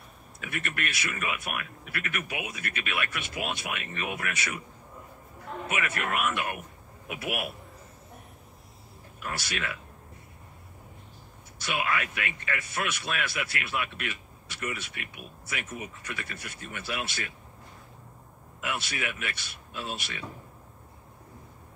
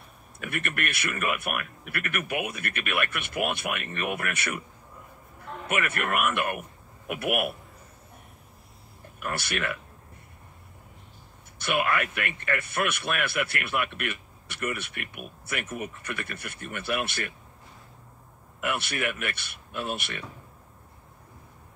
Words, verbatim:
If you can be a shooting guard, fine. If you can do both, if you can be like Chris Paul, it's fine. You can go over there and shoot. But if you're Rondo or Ball, I don't see that. So I think at first glance that team's not going to be as good as people think who are predicting fifty wins. I don't see it. I don't see that mix. I don't see it.